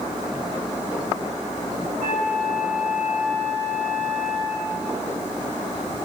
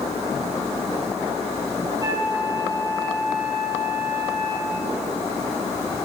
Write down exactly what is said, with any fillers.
(no speech)